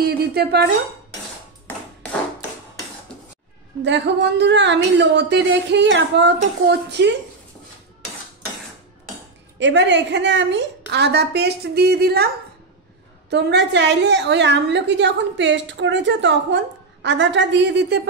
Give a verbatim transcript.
দিয়ে দিতে পারো। দেখো বন্ধুরা, আমি লোতে রেখেই আপাতত করছি। এবার এখানে আমি আদা পেস্ট দিয়ে দিলাম। তোমরা চাইলে ওই আমলকি যখন পেস্ট করেছো তখন আদাটা দিয়ে দিতে পারো।